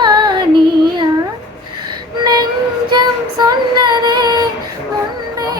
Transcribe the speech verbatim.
நீயா நெஞ்சம் சொன்னதே உண்மை